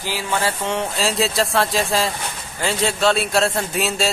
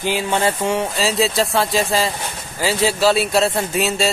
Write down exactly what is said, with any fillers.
scene माने तू इंजे चसा चेसे इंजे गाली करे सन दीन दे